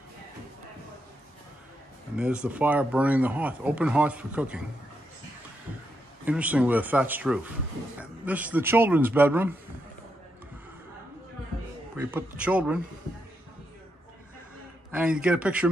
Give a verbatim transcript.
And there's the fire burning the hearth, open hearth for cooking. Interesting, with a thatched roof. This is the children's bedroom, where you put the children. And you get a picture